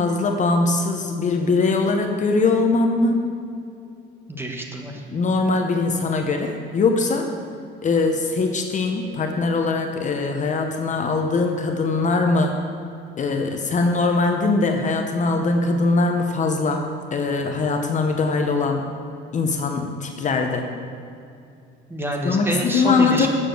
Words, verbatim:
fazla bağımsız bir birey olarak görüyor olmam mı? Büyük ihtimal. Normal bir insana göre. Yoksa e, seçtiğin, partner olarak e, hayatına aldığın kadınlar mı, e, sen normaldin de hayatına aldığın kadınlar mı fazla e, hayatına müdahil olan insan tiplerde? Yani Ama en son ilişki